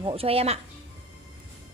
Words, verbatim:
ủng hộ cho em ạ.